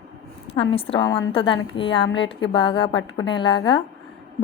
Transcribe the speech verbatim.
ఆ మిశ్రమం అంతా దానికి ఆమ్లెట్కి బాగా పట్టుకునేలాగా